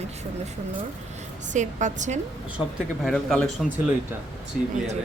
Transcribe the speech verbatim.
সুন্দর সুন্দর সেট পাচ্ছেন। সবথেকে ভাইরাল কালেকশন ছিল এটা থ্রি লেয়ারে,